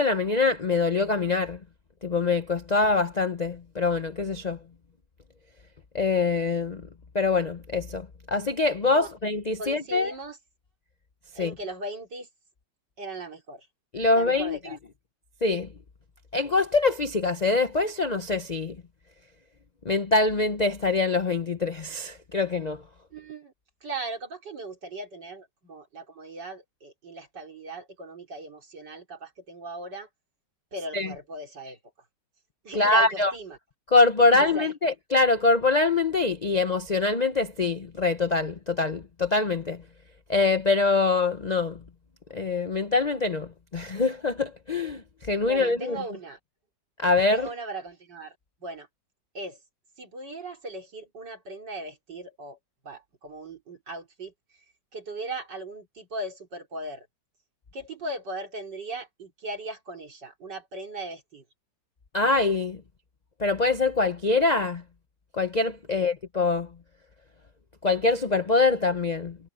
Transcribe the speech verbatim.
de la mañana me dolió caminar. Tipo, me costaba bastante. Pero bueno, qué sé yo. Eh, pero bueno, eso. Así que vos, veintisiete. Coincidimos sí. en que los veinte eran la mejor. Los la veinte, mejor sí. En cuestiones físicas, ¿eh? Después yo no sé si mentalmente estaría en los veintitrés. Creo que no. Mm, claro, capaz que me gustaría tener como la comodidad eh, y la estabilidad económica y emocional capaz que tengo ahora, pero sí. el cuerpo de esa época. Claro. La autoestima. Corporalmente, claro, corporalmente y, y emocionalmente sí, re, total, total, totalmente. Eh, pero no, eh, mentalmente no. Genuinamente. Bueno, tengo una. A ver. Tengo una para continuar. Bueno, es, si pudieras elegir una prenda de vestir o bah, como un, un outfit que tuviera algún tipo de superpoder, ¿qué tipo de poder tendría y qué harías con ella? Una prenda de vestir. Ay, pero puede ser cualquiera, cualquier eh, tipo, cualquier superpoder también.